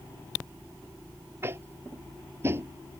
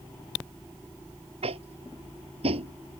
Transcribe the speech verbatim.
(no speech)